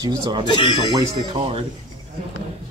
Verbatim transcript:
So obviously it's a wasted card.